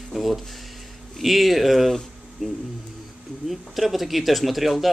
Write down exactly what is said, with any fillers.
От. І е, треба такий теж матеріал дати.